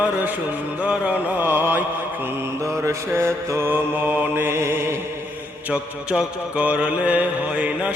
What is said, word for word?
সুন্দর নয় সুন্দর সে তো মনে চকচক করলে হয় না